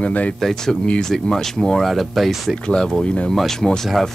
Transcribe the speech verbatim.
And they, they took music much more at a basic level, you know, much more to have